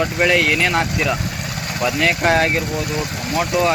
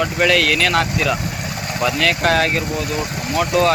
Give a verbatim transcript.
ದೊಡ್ಡ ಬೆಳೆ ಏನೇನು ಹಾಕ್ತೀರಾ, ಬದನೆಕಾಯಿ ಆಗಿರ್ಬೋದು, ಟೊಮೊಟೊ